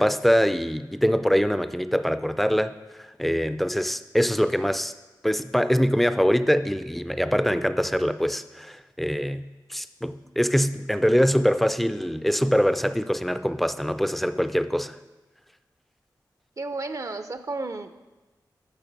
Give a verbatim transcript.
pasta y, y tengo por ahí una maquinita para cortarla. Eh, entonces, eso es lo que más, pues, pa- es mi comida favorita y, y me- y aparte me encanta hacerla, pues. Eh, es que es- en realidad es súper fácil, es súper versátil cocinar con pasta, ¿no? Puedes hacer cualquier cosa. Qué bueno, sos como